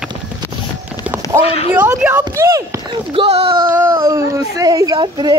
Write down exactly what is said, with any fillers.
Oggi, oggi, oggi! Go! sei a tre!